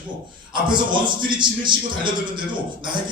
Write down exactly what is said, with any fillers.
앞에서 원수들이 진을 치고 달려드는데도 나에게